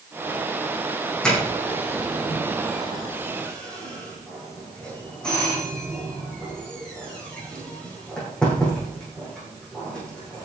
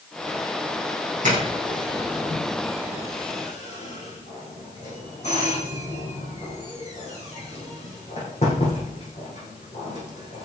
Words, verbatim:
(no speech)